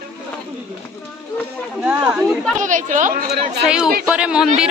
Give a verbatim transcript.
सही ऊपर मंदिर